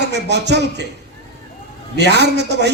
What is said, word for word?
में बचल के बिहार में तो भाई